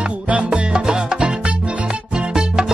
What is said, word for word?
curandera.